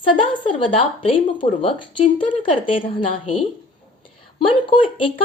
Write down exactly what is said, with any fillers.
सदा सर्वदा प्रेमपूर्वक चिंतन करते रहना है। मन को एका